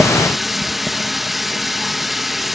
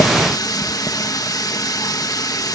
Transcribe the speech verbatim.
(no speech)